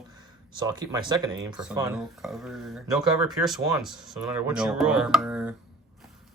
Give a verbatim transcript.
So I'll keep my second aim for so fun. No cover. No cover, pure swans. So no matter what no you roll. Armor.